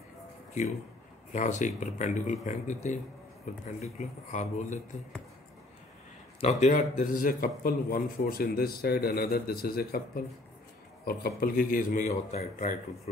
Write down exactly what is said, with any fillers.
Q, यहाँ से एक परपेंडिकुलर फेंक देते हैं, परपेंडिकुलर आर बोल देते हैं। Now there this is a couple, one force in this side, another this is a couple, और कपल के केस में क्या होता है, ट्राई टू